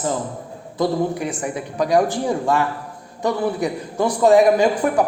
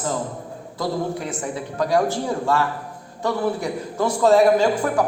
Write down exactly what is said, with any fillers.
Todo mundo queria sair daqui para ganhar o dinheiro lá. Todo mundo queria. Então os colegas meus que foi para